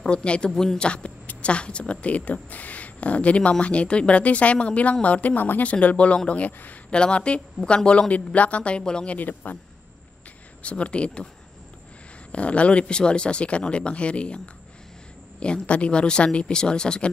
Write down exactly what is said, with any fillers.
perutnya itu buncah pecah seperti itu. Jadi mamahnya itu berarti saya bilang berarti mamahnya sundel bolong dong ya. Dalam arti bukan bolong di belakang tapi bolongnya di depan. Seperti itu. Lalu divisualisasikan oleh Bang Heri yang yang tadi barusan divisualisasikan.